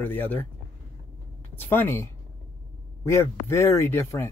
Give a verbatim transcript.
or the other. It's funny. We have very different